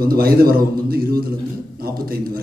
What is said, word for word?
வந்து வயது வரம்பு வந்து இருபதுல இருந்து நாற்பத்தைந்து வரை.